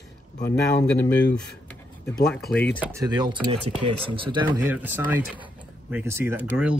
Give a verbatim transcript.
But now I'm going to move the black lead to the alternator casing. So down here at the side, where you can see that grill,